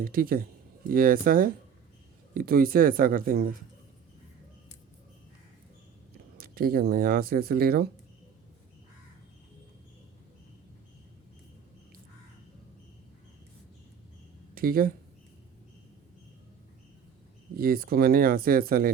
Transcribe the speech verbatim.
ठीक है, ये ऐसा है तो इसे ऐसा कर देंगे। ठीक है, मैं यहाँ से ऐसे ले रहा हूँ, ठीक है। ये इसको मैंने यहाँ से ऐसा ले